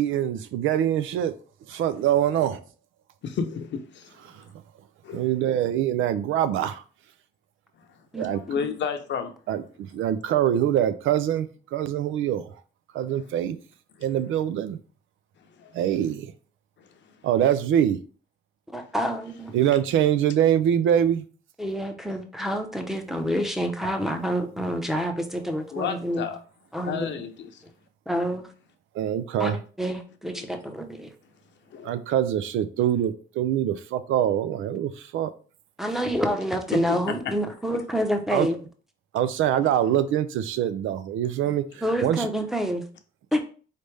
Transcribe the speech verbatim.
eating spaghetti and shit. What the fuck going on? He's there eating that grabba. That, Where you guys from? That, that curry. Who that? Cousin? Cousin who you? Cousin Faith in the building? Hey. Oh, that's V. You done changed your name, V, baby? Yeah, because Hoster did some weird shit and called my whole um, job and sent the recording. What the? Um, How did you do so? Okay. Yeah, switch it up a little bit. My cousin shit threw, the, threw me the fuck off. I'm like, what the fuck? I know you old enough to know. You know who's Cousin Faith? I'm saying I gotta look into shit though. You feel me? Who is Cousin Faith?